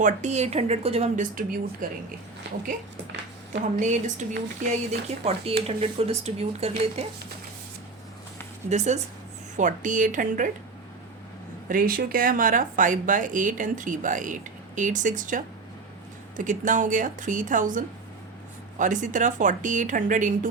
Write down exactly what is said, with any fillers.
Forty eight hundred को जब हम डिस्ट्रीब्यूट करेंगे, ओके, तो हमने ये डिस्ट्रीब्यूट किया, ये देखिए फोर्टी एट हंड्रेड को डिस्ट्रीब्यूट कर लेते हैं। This is forty eight hundred, ratio क्या है हमारा five by eight and three by eight, eight six जा तो कितना हो गया थ्री थाउजेंड। और इसी तरह फोर्टी एट हंड्रेड इंटू